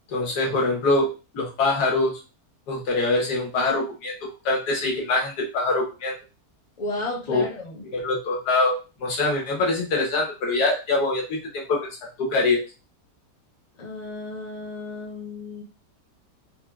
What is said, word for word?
Entonces, por ejemplo, los pájaros, me gustaría ver si hay un pájaro comiendo, justamente esa imagen del pájaro comiendo, Wow, o claro. verlo en todos lados. No sé, a mí me parece interesante, pero ya, ya, vos ya tuviste tiempo de pensar, ¿tú qué harías? Am,